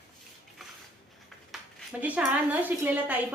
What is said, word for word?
म्हणजे शाळा न शिकलेल्या ताई